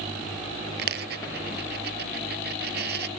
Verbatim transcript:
(no speech)